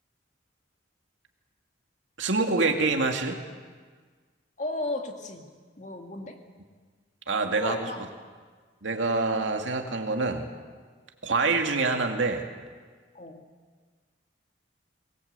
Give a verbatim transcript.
스무고개 게임 하실? 어, 좋지. 뭐, 뭔데? 아, 내가 뭐 하고 싶어. 할까? 내가 생각한 거는 과일 중에 하나인데, 어.